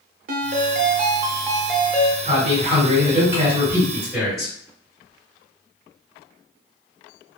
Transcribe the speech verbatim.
I've been hungry and I don't care to repeat the experience.